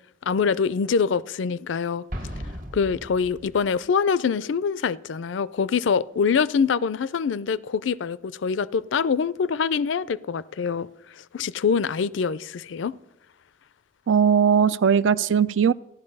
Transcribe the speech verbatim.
아무래도 인지도가 없으니까요. 그 저희 이번에 후원해 주는 신문사 있잖아요. 거기서 올려준다고는 하셨는데 거기 말고 저희가 또 따로 홍보를 하긴 해야 될 것 같아요. 혹시 좋은 아이디어 있으세요? 어, 저희가 지금 비용